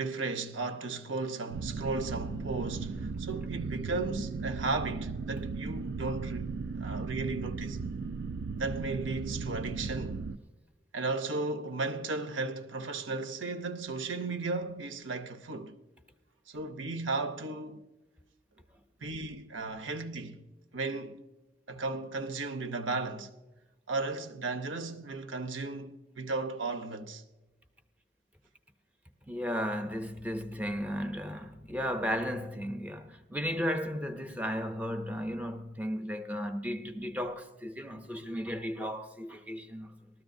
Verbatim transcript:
refresh or to scroll some scroll some post, so it becomes a habit that you don't re- uh, really notice. That may leads to addiction. And also mental health professionals say that social media is like a food, so we have to be uh, healthy when uh, com- consumed in a balance, or else dangerous will consume without all limits. Yeah, this this thing and uh, yeah, balance thing. Yeah, we need to add some that this I have heard. Uh, you know, things like uh, de- detox. This you know, social media detoxification or something.